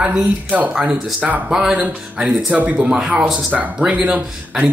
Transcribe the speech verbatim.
I need help. I need to stop buying them. I need to tell people in my house to stop bringing them. I need